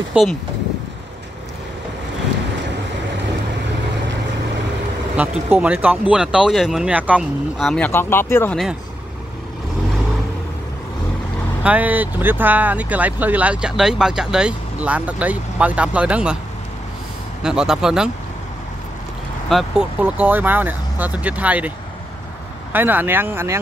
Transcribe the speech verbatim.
pum là tụt pum mà đi con buôn là tối vậy mình mẹ con à mẹ con đóp tiếp rồi nè hay chúng tiếp tha ní cái lái phơi lái chặt đấy bao chặt đấy làm đất đấy bao tạm phơi đắng mà nè bao tạm phơi đắng phụ phụ là coi máu nè sao chúng chết thay đi hay là anh em anh em